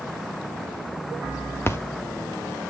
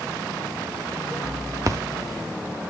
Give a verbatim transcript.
(no speech)